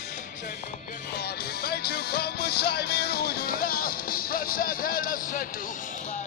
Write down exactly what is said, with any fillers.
ฉันคงกันต่อที่ไม่ถูกของผู้ชายไม่รู้อยู่แล้วเพราะฉันแค่ละสะดุ